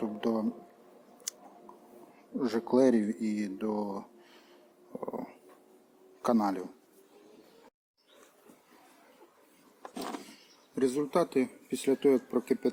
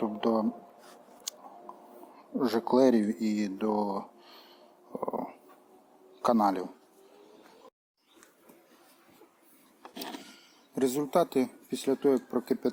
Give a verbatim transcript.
тобто жиклерів і до о, каналів. Результати після того, як прокип'ятили